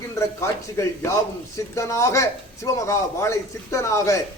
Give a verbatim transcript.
காட்சிகள் யாவும் சித்தனாக சிவமகா வாழை சித்தனாக